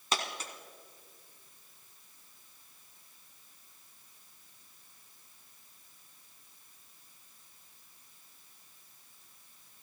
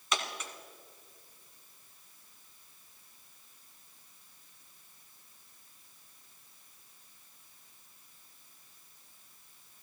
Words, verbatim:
(no speech)